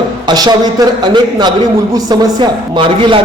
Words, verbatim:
अशा इतर अनेक नागरी मूलभूत समस्या मार्गी लागल्या